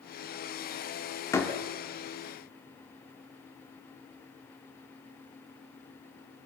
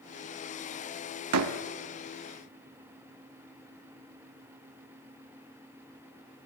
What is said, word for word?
(no speech)